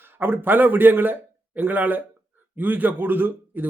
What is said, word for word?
அப்படி பல விடயங்களை எங்களால் யூகிக்க கூடுது. இது